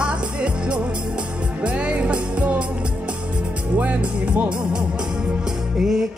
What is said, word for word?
has hecho, baby, so buen amor.